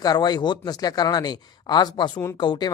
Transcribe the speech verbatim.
कारवाई होत नसल्याकारणाने आजपासून कवठे